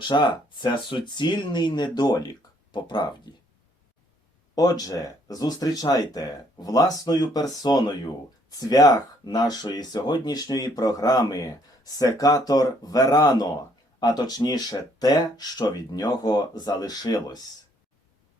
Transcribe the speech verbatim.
Ша – це суцільний недолік, по правді. Отже, зустрічайте власною персоною цвях нашої сьогоднішньої програми секатор Верано, а точніше те, що від нього залишилось.